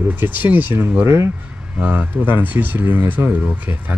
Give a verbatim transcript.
이렇게 층이 지는 거를 어, 또 다른 스위치를 이용해서 이렇게 단